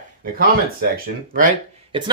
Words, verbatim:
the comments section, right?